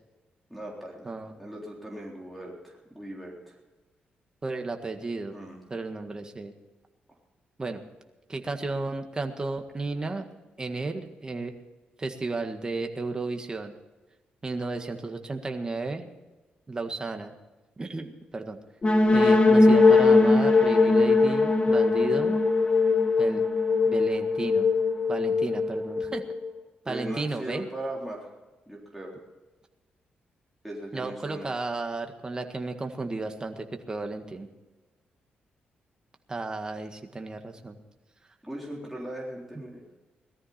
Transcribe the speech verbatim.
No, paila. No. El otro también, Gubert. Guibert. Por el apellido, Mm. por el nombre sí. Bueno, ¿qué canción cantó Nina en el eh, Festival de Eurovisión? mil novecientos ochenta y nueve, Lausana. Perdón. Eh, Nacida para amar, Lady Lady, Bandido, Bel- Valentino. Valentina, perdón. Valentino, Nacido ¿ve? para amar, yo creo. Que esa yo No, no sé mucho. colocar con la que me confundí bastante, que fue Valentín. Ay, sí tenía razón. Uy, son trola de gente, mire.